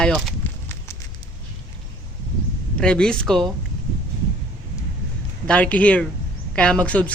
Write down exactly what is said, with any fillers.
Tayo. Rebisco. Darky here. Kaya mag-subscribe